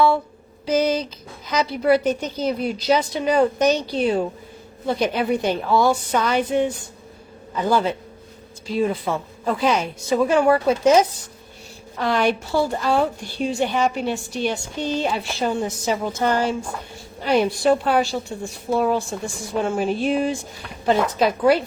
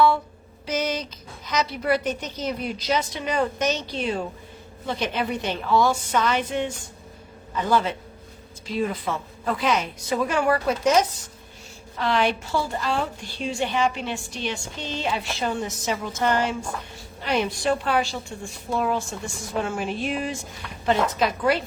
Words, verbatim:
big happy birthday, thinking of you. Just a note, thank you. Look at everything, all sizes. I love it. It's beautiful. Okay, so we're going to work with this. I pulled out the Hues of Happiness D S P. I've shown this several times. I am so partial to this floral, so this is what I'm going to use. But it's got great